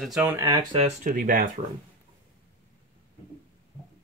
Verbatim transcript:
its own access to the bathroom.